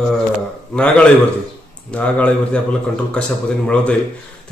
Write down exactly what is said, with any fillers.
नागाळीवरती नागाळीवरती आपल्याला कंट्रोल कशा पद्धतीने मिळवता येईल